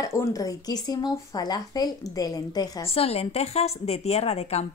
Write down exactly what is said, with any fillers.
Un riquísimo falafel de lentejas. Son lentejas de tierra de campo.